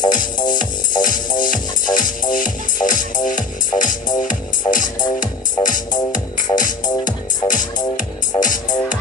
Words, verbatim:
(no speech)